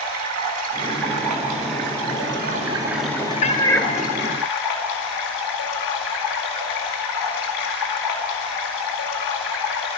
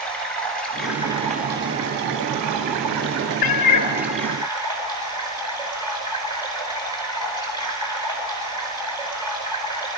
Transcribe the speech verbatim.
(no speech)